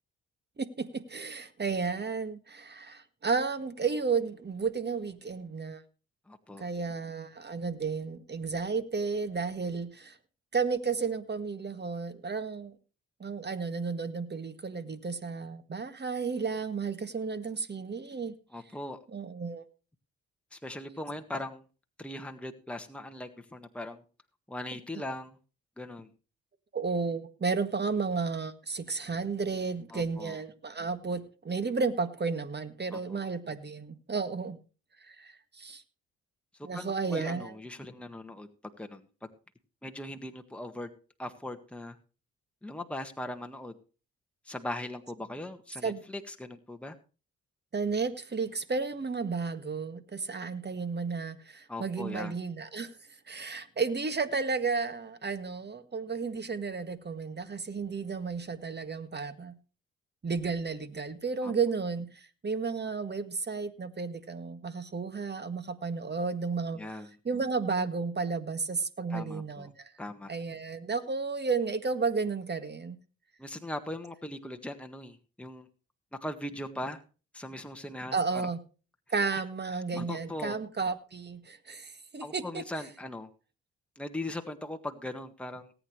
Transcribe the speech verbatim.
Ayan. Um, ayun, buti nga weekend na. Opo. Kaya ano din, excited dahil kami kasi ng pamilya ko parang ang ano, nanonood ng pelikula dito sa bahay lang. Mahal kasi manood ng sine, eh. Opo. Mm. Especially po ngayon parang three hundred plus na unlike before na parang one eighty lang, gano'n. Oo, meron pa nga mga six hundred Opo. ganyan, umaabot. May libreng popcorn naman, pero Opo. mahal pa din, oo. So, Naku, paano po kayo ayan. ano, usually nanonood 'pag gano'n? 'Pag medyo hindi niyo po afford afford na lumabas para manood, sa bahay lang po ba kayo, sa Sab Netflix, gano'n po ba? Sa Netflix, pero yung mga bago tas aantayin mo na Opo, maging 'yan. malinaw. Hindi siya talaga ano, kumbaga hindi siya nirerekomenda kasi hindi naman siya talagang para legal na legal. Pero Opo. gano'n, may mga website na puwede kang makakuha o makapanood nung mga 'Yan. yung mga bagong palabas tas 'pag Tama malinaw po, na, tama. ayan. Naku, yun nga, ikaw ba gano'n ka rin? Minsan nga po yung mga pelikula diyan ano, eh, yung naka-video pa sa mismong sinehan Oo, parang cam, mga ganyan, cam Opo. copy. Ako po minsan ano, nadi-disappoint ako 'pag gano'n parang